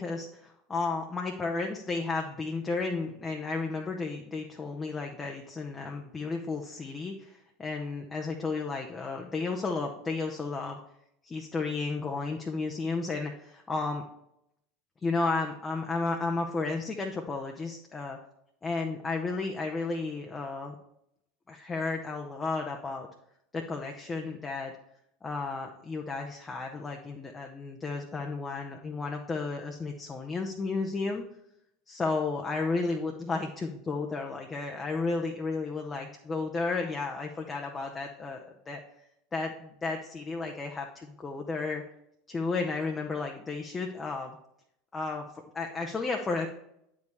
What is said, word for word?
because uh my parents, they have been there, and and I remember they they told me like that it's an um, beautiful city. And as I told you, like uh they also love they also love history and going to museums. And um you know, i'm i'm i'm a, I'm a forensic anthropologist, uh and i really i really uh heard a lot about the collection that uh you guys had, like in the and there's in one in one of the Smithsonian's museum. So I really would like to go there. Like I, I really, really would like to go there. Yeah, I forgot about that. Uh, that that that city. Like I have to go there too. And I remember like they should um uh for, a- actually uh, for